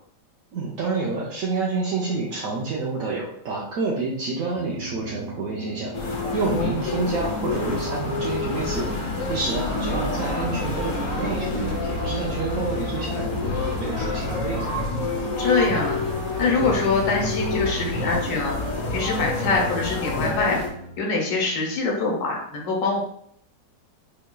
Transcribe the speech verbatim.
嗯，当然有了。食品安全信息里常见的误导有把个别极端案例说成普遍现象，用名添加或者误猜，这些就类似。其实啊，只要在安全标准和理解的问题，正确的风险最下来，没有说清楚例子。这样啊，那如果说担心这个食品安全啊，平时买菜或者是点外卖啊，有哪些实际的做法能够帮我